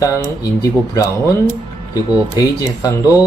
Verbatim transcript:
땅 인디고 브라운, 그리고 베이지 색상도